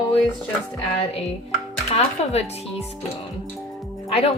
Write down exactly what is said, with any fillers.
Always just add a half of a teaspoon. I don't